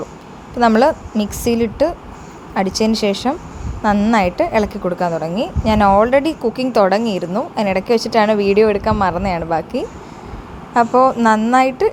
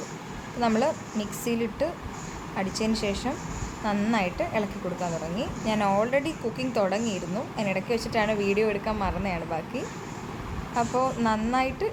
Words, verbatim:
അപ്പോൾ നമ്മൾ മിക്സിയിലിട്ട് അടിച്ചതിന് ശേഷം നന്നായിട്ട് ഇളക്കി കൊടുക്കാൻ തുടങ്ങി. ഞാൻ ഓൾറെഡി കുക്കിംഗ് തുടങ്ങിയിരുന്നു, അതിനിടയ്ക്ക് വെച്ചിട്ടാണ് വീഡിയോ എടുക്കാൻ മറന്നതാണ് ബാക്കി. അപ്പോൾ നന്നായിട്ട്